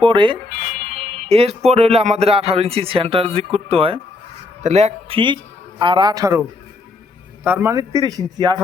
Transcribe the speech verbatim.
এরপরে এরপরে হলো আমাদের আঠারো ইঞ্চি সেন্টার যোগ করতে হয়, তাহলে এক ফিট আর আঠারো তার মানে তিরিশ ইঞ্চি।